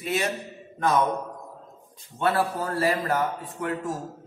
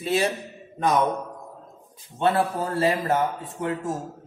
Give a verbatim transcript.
Clear? Now one upon lambda is equal to